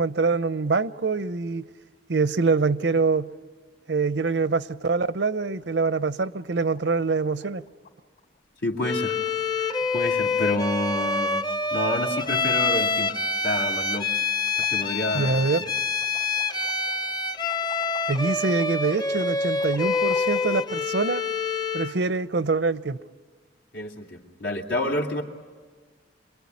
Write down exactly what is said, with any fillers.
entrar en un banco y, y decirle al banquero, eh, quiero que me pases toda la plata, y te la van a pasar porque le controlan las emociones. Sí, puede ser. Puede ser, pero no, aún así prefiero el tiempo. Está más loco. Te podría... A ver. Aquí dice que de hecho el ochenta y uno por ciento de las personas prefiere controlar el tiempo. Tiene sentido. Dale, te hago la última.